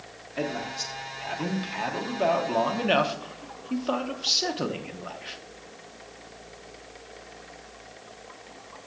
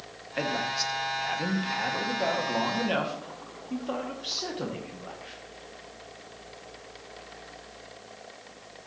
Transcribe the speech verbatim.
At last, having paddled about long enough, he thought of settling in life.